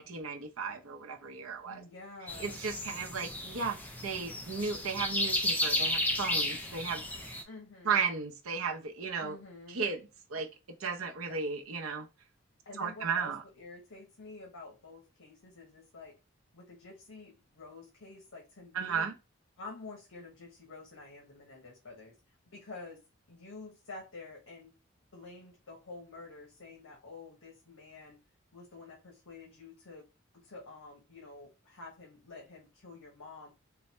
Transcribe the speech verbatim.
nineteen ninety-five or whatever year it was. It's just kind of like, yes, they knew they have a newspaper, they have phones, they have Mhm. friends, they have, you know, Mhm. kids. Like, it doesn't really, you know, And then sort them what out. also irritates me about both cases is it's like with the Gypsy Rose case, like to Uh-huh. me, I'm more scared of Gypsy Rose than I am the Menendez brothers because you sat there and blamed the whole murder, saying that, oh, this man was the one that persuaded you to to um you know have him let him kill your mom.